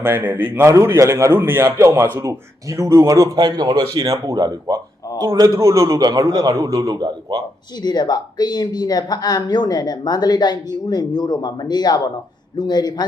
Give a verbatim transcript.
မှန်တယ်လေငါတို့တွေကလည်းငါတို့နေရာပြောက်မှာဆိုလို့ဒီလူတွေငါတို့ဖိုင်းပြီးတော့ငါတို့ရှေ့တန်းပို့တာလေကွာသူတို့လည်းသူတို့အလုပ်လုပ်တာငါတို့လည်းငါတို့အလုပ်လုပ်တာလေကွာရှိသေးတယ်ဗျကရင်ပြည်နယ်ဖအံမြို့နယ်နဲ့မန္တလေးတိုင်းပြည်ဦးလင်မြို့တို့မှာမနေ့ကပေါ့နော်လူငယ်တွေ